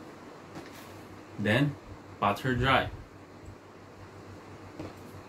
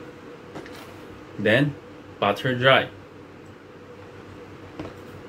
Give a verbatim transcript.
Then butter dry.